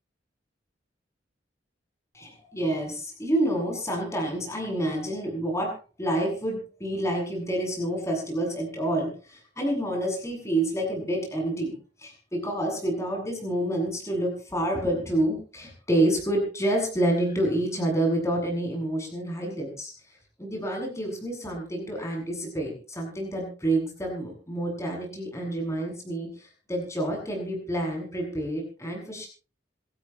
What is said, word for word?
Yes, you know, sometimes I imagine what life would be like if there is no festivals at all. And it honestly feels like a bit empty. Because without these moments to look forward to, days would just blend into each other without any emotional highlights. Diwali gives me something to anticipate, something that brings the mo- modernity and reminds me that joy can be planned, prepared, and for